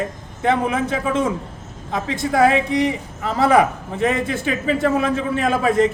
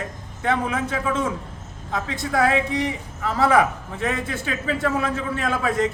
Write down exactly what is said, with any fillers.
त्या मुलांच्याकडून अपेक्षित आहे की आम्हाला म्हणजे जे स्टेटमेंटच्या मुलांच्याकडून यायला पाहिजे